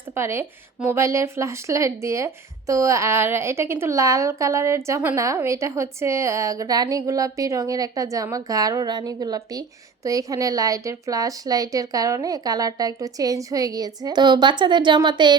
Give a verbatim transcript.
আসতে পারে মোবাইলের ফ্ল্যাশ লাইট দিয়ে। তো আর এটা কিন্তু লাল কালারের জামা না, এটা হচ্ছে রানী গোলাপি রঙের একটা জামা, গাঢ় রানী গোলাপি। তো এখানে লাইটের ফ্ল্যাশ লাইটের কারণে কালারটা একটু চেঞ্জ হয়ে গিয়েছে। তো বাচ্চাদের জামাতে